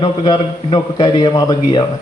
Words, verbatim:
പിന്നോക്കക്കാർ പിന്നോക്കക്കാരിയെ മാതങ്കിയാണ്.